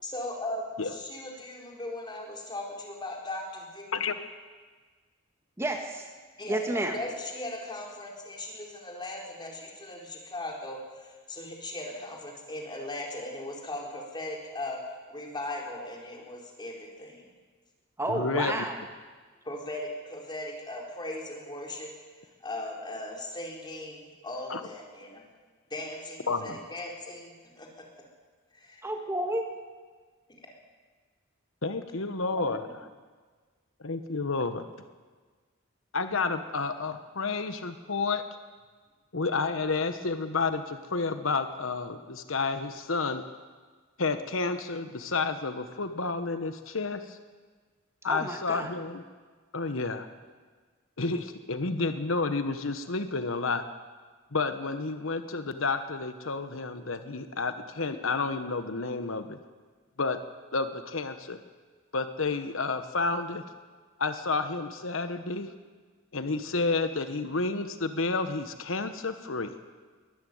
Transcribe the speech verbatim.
So, uh, Yeah. Sheila, do you remember when I was talking to you about Doctor Victory? Yes. Yeah, yes, ma'am. She had a conference, and she lives in Atlanta now. She used to live in Chicago, so she had a conference in Atlanta, and it was called Prophetic uh, Revival, and it was everything. Oh, really? Wow! Prophetic, prophetic uh, praise and worship, uh, uh, singing, all of that. Yeah, dancing, prophetic dancing. Okay. Yeah. Thank you, Lord. Thank you, Lord. I got a, a, a praise report. We, I had asked everybody to pray about uh, this guy. His son had cancer the size of a football in his chest. Oh, I my saw God. him. Oh, yeah. He, he didn't know it. He was just sleeping a lot. But when he went to the doctor, they told him that he, I can't, I don't even know the name of it, but of the cancer. But they uh, found it. I saw him Saturday, and he said that he rings the bell. He's cancer free.